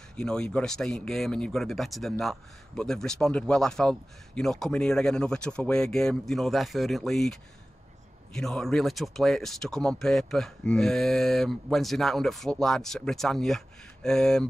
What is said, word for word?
you know, you've got to stay in game and you've got to be better than that. But they've responded well, I felt, you know, coming here again, another tough away game, you know, they're third in league. You know, a really tough place to come on paper. Mm. Um, Wednesday night under Floodlights at Britannia. Um,